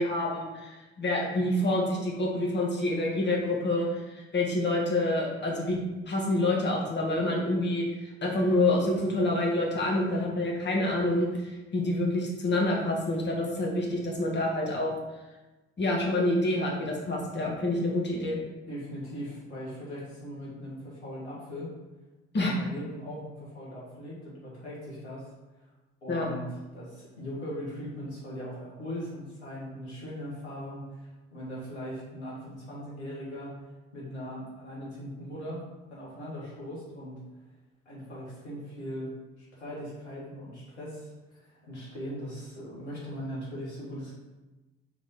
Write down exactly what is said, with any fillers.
haben. Wer wie formt sich die Gruppe, wie formt sich die Energie der Gruppe, welche Leute also, wie passen die Leute auch zusammen? Weil wenn man irgendwie einfach nur aus Jux und Tollerei die Leute annimmt, dann hat man ja keine Ahnung, wie die wirklich zueinander passen. Und ich glaube, das ist halt wichtig, dass man da halt auch, ja, schon mal 'ne Idee hat, wie das passt. Ja, finde ich 'ne gute Idee. Definitiv, weil ich vergleiche das immer mit 'nem verfaulten Apfel. Wenn man daneben auch 'n verfaulter Apfel legt, dann überträgt sich das. Ja. Und das Yoga-Retreatment soll ja auch erholsam sein und 'ne schöne Erfahrung. Und wenn da vielleicht 'n Anfang Zwanzigjähriger mit 'ner alleinerziehenden Mutter dann aufeinander stoßt und einfach extrem viel Streitigkeiten und Stress entstehen, das möchte man natürlich so gut es